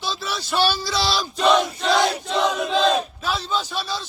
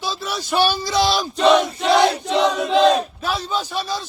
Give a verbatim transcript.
সংগ্রাম চলছে চলবে, দেশ বাঁচানোর